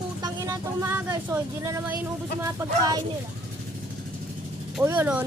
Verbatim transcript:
Putang ina itong mga guys, so hindi na naman inubos yung mga pagkain nila. O yun o.